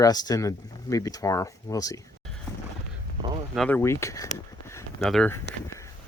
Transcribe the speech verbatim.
rest in a, maybe tomorrow. We'll see. Well, another week, another